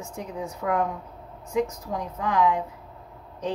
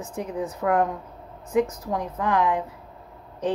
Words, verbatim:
This ticket is from six twenty-five